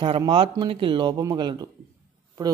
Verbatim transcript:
ధర్మాత్మునికి లోపము గలదు. ఇప్పుడు